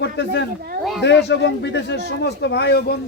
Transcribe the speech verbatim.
করতেছেন দেশ এবং বিদেশের সমস্ত ভাই ও বোন